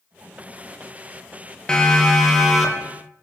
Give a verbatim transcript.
(no speech)